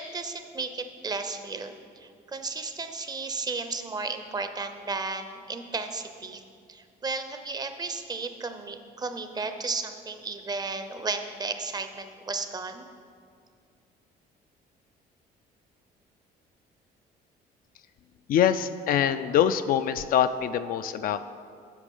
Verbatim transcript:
That doesn't make it less real. Consistency seems more important than intensity. Well, have you ever stayed commi- committed to something even when the excitement was gone? Yes, and those moments taught me the most about